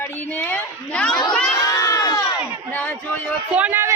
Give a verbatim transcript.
ને ના જોયો કોણ આવે